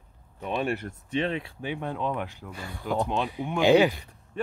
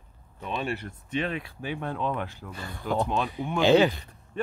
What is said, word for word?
Da ist jetzt direkt neben meinem Arbeitslager. Da hat man einen Echt?